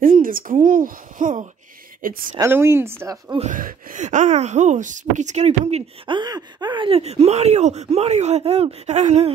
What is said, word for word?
Isn't this cool? Oh, it's Halloween stuff. Oh, ah, oh, spooky, scary pumpkin. Ah, ah, Mario, Mario, help, help.